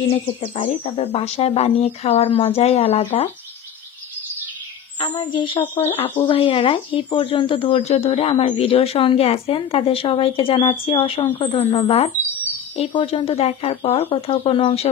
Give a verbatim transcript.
কিনে খেতে পারি, তবে বাসায় বানিয়ে খাওয়ার মজাই আলাদা। আমার যে সকল আপু ভাইয়ারা এই পর্যন্ত ধৈর্য ধরে আমার ভিডিওর সঙ্গে আছেন তাদের সবাইকে জানাচ্ছি অসংখ্য ধন্যবাদ। এই পর্যন্ত দেখার পর কোথাও কোনো অংশ